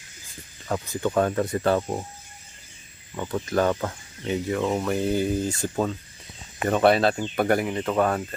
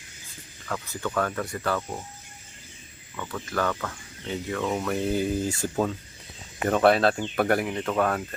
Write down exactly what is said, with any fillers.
Tapos ito kantar si Tapo. Maputla pa. Medyo may sipon. Pero kaya nating pagalingin ito ka-hunter.